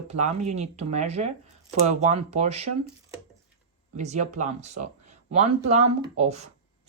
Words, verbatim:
plum you need to measure for one portion with your plum. So one plum of